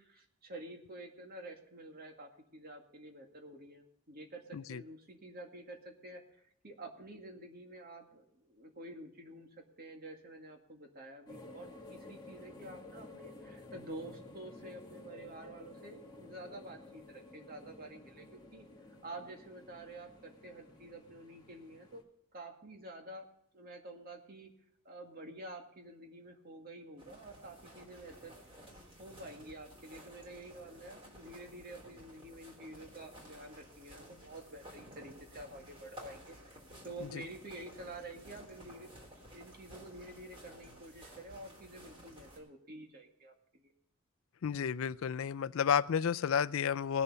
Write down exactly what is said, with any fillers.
शरीर को एक ना रेस्ट मिल रहा है, काफ़ी चीज़ें आपके लिए बेहतर हो रही हैं, ये कर सकते जी। हैं। दूसरी चीज़ आप ये कर सकते हैं कि अपनी ज़िंदगी में आप कोई रुचि ढूँढ सकते हैं, जैसे मैंने आपको बताया अभी। और तीसरी चीज़ है कि आप ना अपने दोस्तों से, अपने परिवार वालों से ज़्यादा बातचीत रखें, ज़्यादा बारी मिलें, क्योंकि आप जैसे बता रहे हो आप करते हर चीज़ अपने उन्हीं के लिए हैं, तो काफ़ी ज़्यादा मैं कहूँगा कि अ, बढ़िया आपकी ज़िंदगी में होगा ही होगा और काफ़ी चीज़ें बेहतर हो पाएँगी आपके लिए। तो मेरा यही मानना है, आप धीरे-धीरे अपनी ज़िंदगी में इन चीज़ों का ध्यान रखेंगे ना, तो बहुत बेहतरीन तरीके से आप आगे बढ़ पाएँगे। तो जी। मेरी तो यही सलाह रहेगी, आप इन धीरे इन चीज़ों को धीरे-धीरे करने की कोशिश करें और चीज़ें बिल्कुल बेहतर होती ही जाएँगी आपके लिए। जी, बिल्कुल नहीं मतलब आपने जो सलाह दी है वो